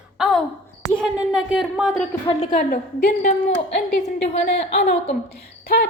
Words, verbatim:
አዎ ይህንን ነገር ማድረግ እፈልጋለሁ፣ ግን ደግሞ እንዴት እንደሆነ አላውቅም።